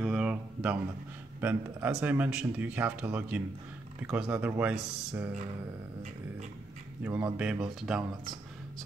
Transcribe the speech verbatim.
little download. But as I mentioned, you have to log in, because otherwise uh, you will not be able to download. So